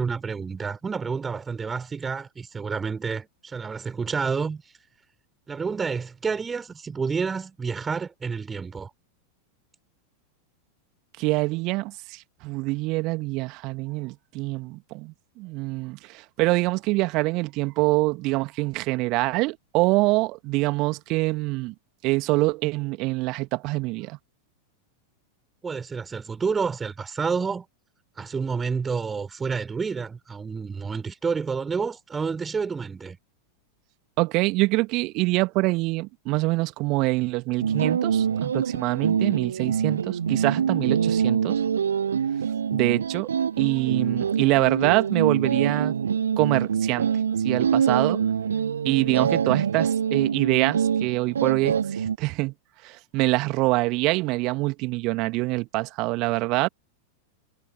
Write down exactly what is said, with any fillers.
una pregunta, una pregunta bastante básica y seguramente ya la habrás escuchado. La pregunta es, ¿qué harías si pudieras viajar en el tiempo? ¿Qué haría si pudiera viajar en el tiempo? Mm, pero digamos que viajar en el tiempo, digamos que en general, o digamos que mm, eh, solo en, en las etapas de mi vida. Puede ser hacia el futuro, hacia el pasado, hacia un momento fuera de tu vida, a un momento histórico donde vos, a donde te lleve tu mente. Ok, yo creo que iría por ahí más o menos como en los mil quinientos aproximadamente, mil seiscientos, quizás hasta mil ochocientos, de hecho, y, y la verdad me volvería comerciante, ¿sí? Al pasado, y digamos que todas estas eh, ideas que hoy por hoy existen, me las robaría y me haría multimillonario en el pasado, la verdad.